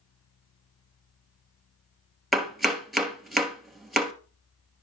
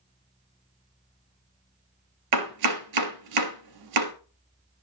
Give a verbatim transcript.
(no speech)